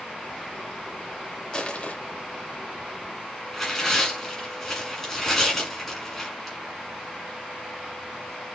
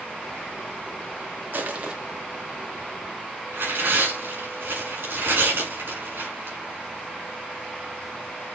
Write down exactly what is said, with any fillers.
(no speech)